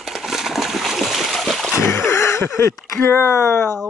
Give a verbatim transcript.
Good girl.